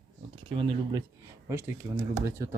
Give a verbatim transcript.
От такі вони люблять, бачите, які вони люблять отак.